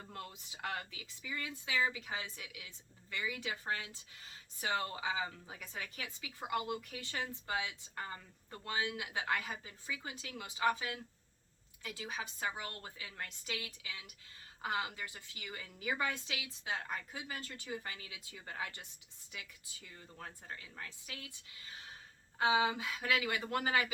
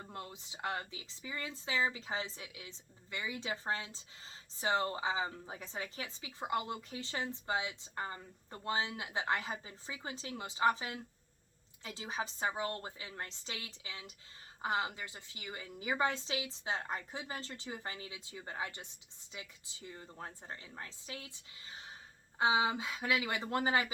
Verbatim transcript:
most of the experience there because it is very different. So um, like I said, I can't speak for all locations, but um, the one that I have been frequenting most often, I do have several within my state, and um, there's a few in nearby states that I could venture to if I needed to, but I just stick to the ones that are in my state. Um, but anyway, the one that I've been